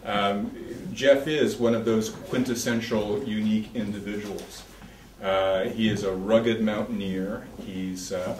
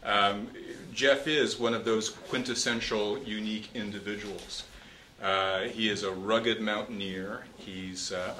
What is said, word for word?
Um, Jeff is one of those quintessential unique individuals. Uh, he is a rugged mountaineer. He's uh,